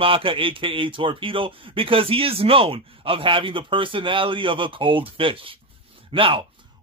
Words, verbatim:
Baka, aka Torpedo, because he is known of having the personality of a cold fish. Now,